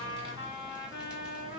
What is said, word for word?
(no speech)